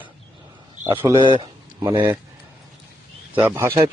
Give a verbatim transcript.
আসলে মানে যা ভাষায়